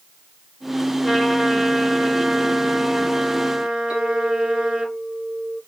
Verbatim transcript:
(no speech)